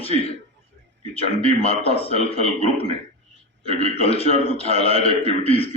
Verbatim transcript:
खुशी है कि चंडी माता सेल्फ हेल्प ग्रुप ने एग्रीकल्चर तथा एलाइड एक्टिविटीज